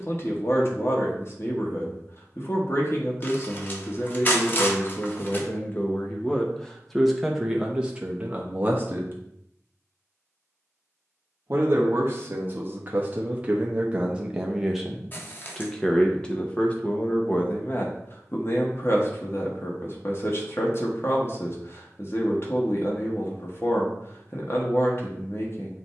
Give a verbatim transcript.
Plenty of large water in this neighborhood. Before breaking up this zone, Zenreich decided to let the white man go where he would, through his country undisturbed and unmolested. One of their worst sins was the custom of giving their guns and ammunition to carry to the first woman or boy they met, whom they impressed for that purpose by such threats or promises as they were totally unable to perform and unwarranted in making.